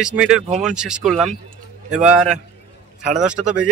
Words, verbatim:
ত্রিশ মিনিটের ভ্রমণ শেষ করলাম। এবার সাড়ে দশটা তো বেজে